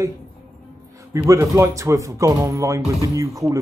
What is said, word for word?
We would have liked to have gone online with the new Call of